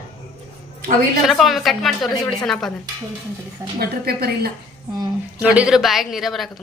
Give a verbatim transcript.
Cut ಮಾಡಿ ತೋರಿಸ್ಬಿಡಿ ಸನಪ ಅದನ್ನ. Butter paper ಇಲ್ಲ ನೋಡಿದ್ರು ಬ್ಯಾಗ್ ನೀರ ಬರಾಕತ್ತ.